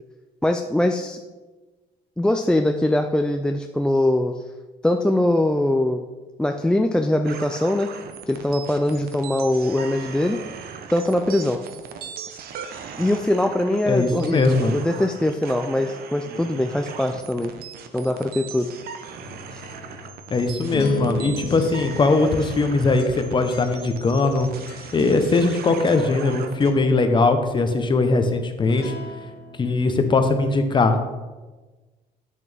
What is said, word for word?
Mas, mas gostei daquele arco ali dele, tipo, no. Tanto no. Na clínica de reabilitação, né? Que ele tava parando de tomar o, o remédio dele, tanto na prisão. E o final pra mim é, é isso horrível. Mesmo. Eu detestei o final, mas, mas tudo bem, faz parte também. Não dá pra ter tudo. É isso mesmo, mano. E tipo assim, qual outros filmes aí que você pode estar me indicando? E, seja de qualquer gênero, um filme aí legal que você assistiu aí recentemente, que você possa me indicar.